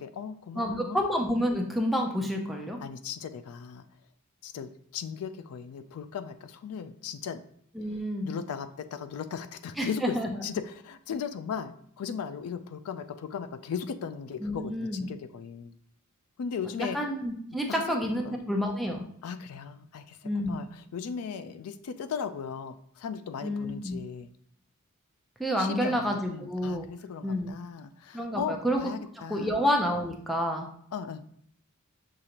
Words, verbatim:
네. 어 아 그 고마워요. 한 번 보면은 금방 보실걸요? 아니 진짜 내가 진짜 진격의 거인을 볼까 말까 손을 진짜 음. 눌렀다가 뗐다가 눌렀다가 뗐다가 계속 그랬어요. 진짜 진짜 정말 거짓말 안 하고 이걸 볼까 말까 볼까 말까 계속했던 게 그거거든요 음. 진격의 거인. 근데 어 요즘에 약간 진입작성이 있는데 볼 만해요. 아 그래요? 알겠어요. 고마워요. 음. 요즘에 리스트에 뜨더라고요 사람들이 또 많이 음. 보는지. 그게 완결나 신기하네. 아 가지고 그래서 그런가 음 보다. 그런가 봐요. 어 그리고 자꾸 봐야겠다. 영화 나오니까. 어예.